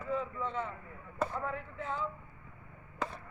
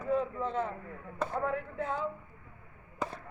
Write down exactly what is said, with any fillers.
আমার একটু দাও।